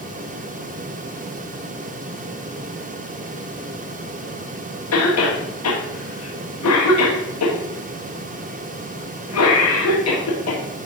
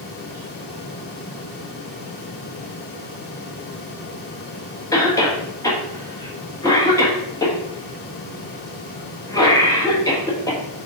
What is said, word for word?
(no speech)